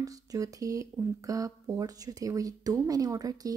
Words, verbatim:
जो थे उनका पॉट जो थे वही दो मैंने ऑर्डर किए